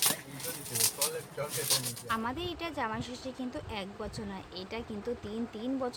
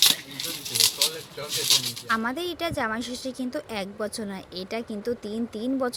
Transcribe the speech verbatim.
আমাদের এটা জামাই ষষ্ঠী কিন্তু এক বছর নয়, এটা কিন্তু তিন তিন বছর